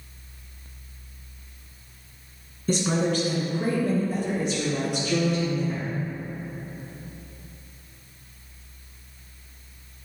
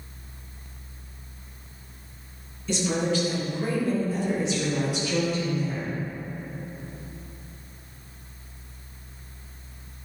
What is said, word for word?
His brothers and a great many other Israelites joined him there.